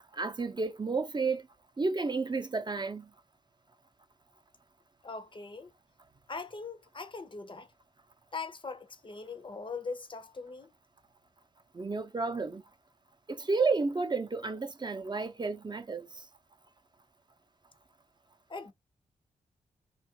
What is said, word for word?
As you get more fit, you can increase the time. Okay, I think I can do that. Thanks for explaining all this stuff to me. No problem. It's really important to understand why health matters. It